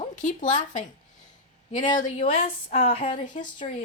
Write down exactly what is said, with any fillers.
Keep laughing. You know, the U S uh, had a history